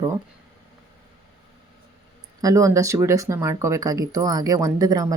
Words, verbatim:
ಅಲ್ಲೂ ಒಂದಷ್ಟು ವೀಡಿಯೋಸ್ನ ಮಾಡ್ಕೋಬೇಕಾಗಿತ್ತು. ಹಾಗೆ ಒಂದು ಗ್ರಾಮಲ್ಲಿ